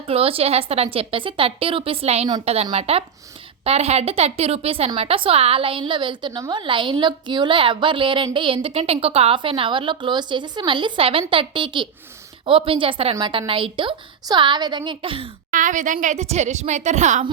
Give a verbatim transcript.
Close చేసేస్తారని చెప్పేసి thirty rupees line ఉంటుంది అనమాట. పర్ హెడ్ థర్టీ రూపీస్ అనమాట. సో ఆ లైన్లో వెళ్తున్నాము. లైన్లో క్యూలో ఎవ్వరు లేరండి, ఎందుకంటే ఇంకొక హాఫ్ అన్ అవర్లో క్లోజ్ చేసేసి మళ్ళీ సెవెన్ థర్టీకి ఓపెన్ చేస్తారనమాట నైట్. సో ఆ విధంగా ఇంకా ఆ విధంగా అయితే చరిష్మా అయితే రామ్